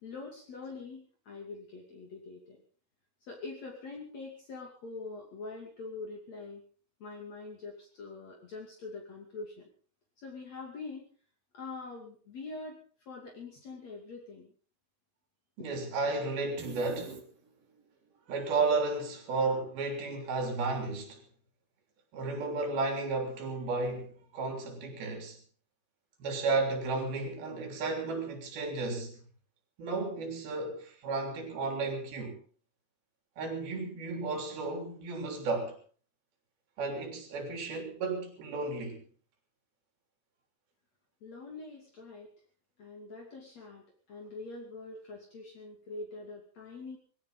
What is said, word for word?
Load slowly, I will get irritated. So if a friend takes a whole while to reply, my mind jumps to, jumps to the conclusion. So we have been uh, weird for the instant everything. Yes, I relate to that. My tolerance for waiting has vanished. Remember lining up to buy concert tickets, the shared grumbling and excitement with strangers. Now it's a frantic online queue, and if you are slow, you must doubt. And it's efficient but lonely. Lonely is right, and that a shared and real world frustration created a tiny